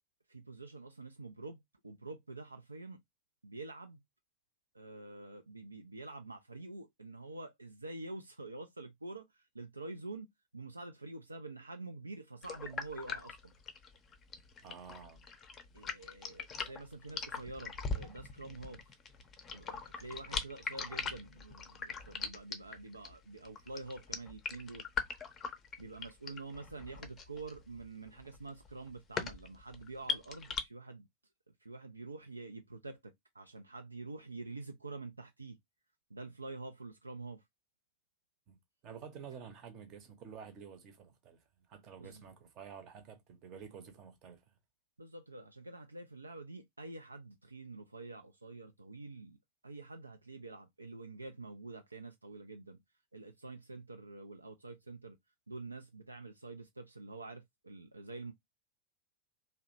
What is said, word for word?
في بوزيشن اصلا اسمه بروب، وبروب ده حرفيا بيلعب آه بي بي بيلعب مع فريقه ان هو ازاي يوصل يوصل الكوره للتراي زون بمساعده فريقه، بسبب ان حجمه كبير فصعب ان هو يقع اصلا. اه زي مثلا في ناس قصيره ده سكرام هاف، تلاقي واحد كده قصير جدا بيبقى بيبقى بيبقى او فلاي هاف كمان، الاثنين دول بيبقى مسؤول ان هو مثلا ياخد الكور من من حاجه اسمها سكرام بتتعمل لما حد بيقع على الارض، في واحد في واحد بيروح يبروتكتك عشان حد يروح يريليز الكرة من تحتيه، ده الفلاي هاف والسكرام هاف. انا بغض النظر عن حجم الجسم كل واحد ليه وظيفة مختلفة، حتى لو جسمك رفيع ولا حاجة بيبقى ليك وظيفة مختلفة. بالظبط كده، عشان كده هتلاقي في اللعبة دي اي حد تخين رفيع قصير طويل اي حد هتلاقيه بيلعب. الوينجات موجودة، هتلاقي ناس طويلة جدا، الانسايد سنتر والاوتسايد سنتر دول ناس بتعمل سايد ستيبس اللي هو عارف زي